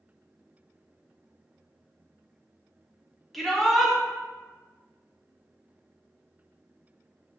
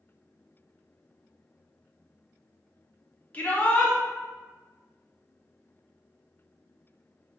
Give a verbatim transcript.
Get off!